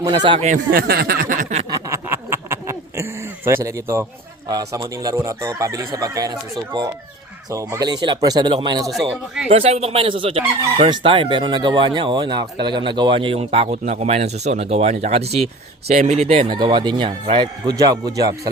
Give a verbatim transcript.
muna sa akin. So sila dito uh, sa munting laro na to, pabilis sa pagkain ng suso po. So magaling sila, first time nila kumain ng suso. First time mo kumain ng suso. First time, pero nagawa niya, oh, na, talagang nagawa niya yung takot na kumain ng suso, nagawa niya. Tsaka si si Emily din, nagawa din niya. Right? Good job, good job.